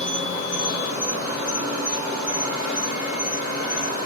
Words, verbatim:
(no speech)